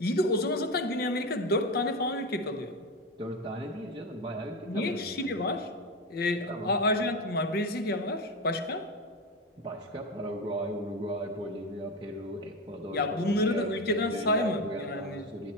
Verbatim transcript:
İyi de o zaman zaten Güney Amerika dört tane falan ülke kalıyor. Dört tane değil canım, bayağı ülke kalıyor. Niye? Şili var, e, tamam. Arjantin var, Brezilya var, başka? Başka Paraguay, Uruguay, Bolivya, Peru, Ekvador. Ya bunları da ülkeden sayma yani.